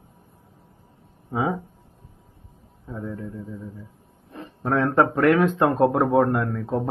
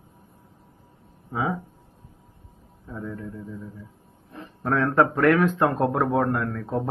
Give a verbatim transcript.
అరే రే రే రే మనం ఎంత ప్రేమిస్తాం కొబ్బరి బోండాన్ని. కొబ్బరి